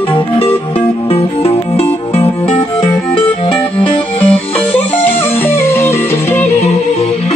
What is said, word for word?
(no speech)